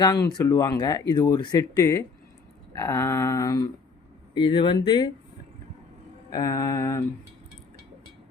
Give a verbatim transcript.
இதாங்கன்னு சொல்லுவாங்க. இது ஒரு செட்டு. இது வந்து